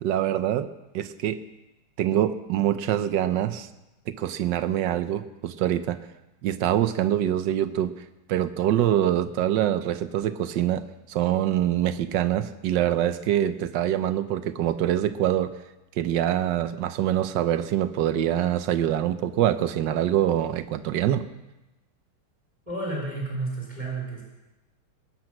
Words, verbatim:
La verdad es que tengo muchas ganas de cocinarme algo justo ahorita y estaba buscando videos de YouTube, pero todos los- todas las recetas de cocina son mexicanas y la verdad es que te estaba llamando porque como tú eres de Ecuador, quería más o menos saber si me podrías ayudar un poco a cocinar algo ecuatoriano. Hola, Nain, ¿cómo estás? Claro que sí.